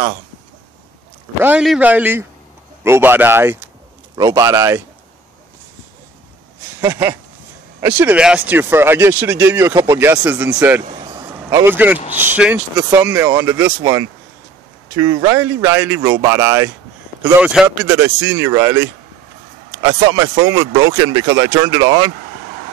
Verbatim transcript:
Oh. Riley, Riley. Robot eye. Robot eye. I should have asked you for, I guess should have gave you a couple guesses and said, I was going to change the thumbnail onto this one to Riley, Riley, Robot Eye. Because I was happy that I seen you, Riley. I thought my phone was broken because I turned it on